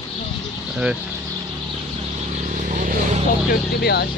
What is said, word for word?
Evet. Çok köklü bir ağaç.